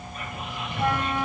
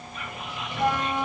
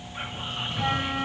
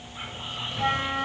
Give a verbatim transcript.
(no speech)